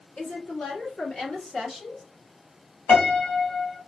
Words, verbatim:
Is it the letter from Emma Sessions?